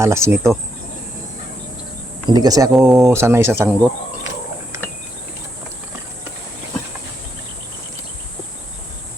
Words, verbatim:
alas nito. Hindi kasi ako sanay sa sanggot.